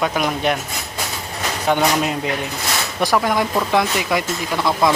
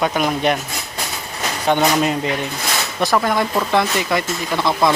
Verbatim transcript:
Patan lang dyan. Kano lang kami yung bearing. Tapos ang pinaka-importante, kahit hindi ka nakapalo